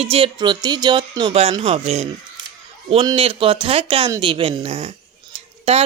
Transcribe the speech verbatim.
নিজের প্রতি যত্নবান হবেন, অন্যের কথায় কান দিবেন না। তার